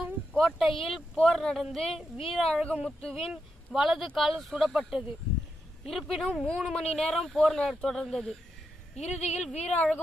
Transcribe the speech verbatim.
கோட்டையில் போர் நடந்து வீர அழகுமுத்துவின் வலது கால் சுடப்பட்டது. இருப்பினும் மூணு மணி நேரம் போர் தொடர்ந்தது. இறுதியில் வீர அழகு